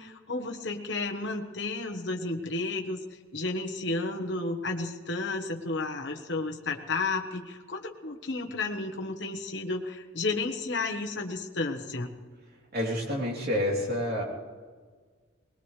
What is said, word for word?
Ou você quer manter os dois empregos, gerenciando à distância a tua o seu startup? Conta um pouquinho para mim como tem sido gerenciar isso à distância. É justamente essa